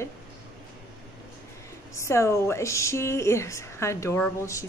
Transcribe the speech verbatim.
So she is adorable. She's